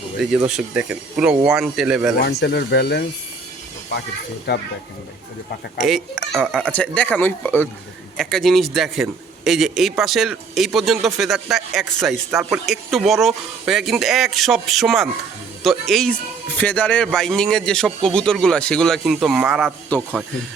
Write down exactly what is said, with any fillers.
এই যে দর্শক দেখেন পুরো ওয়ান টেলে ব্যালেন্স ওয়ান টেলের ব্যালেন্স পাখির সেটআপ দেখেন এই যে পাখা এই আচ্ছা দেখেন ওই একটা জিনিস দেখেন এই যে এই পাশের এই পর্যন্ত ফেদারটা এক সাইজ তারপর একটু বড় হয়ে কিন্তু এক সব সমান তো এই ফেদারের বাইন্ডিংয়ের যেসব কবুতরগুলো সেগুলো কিন্তু মারাত্মক হয়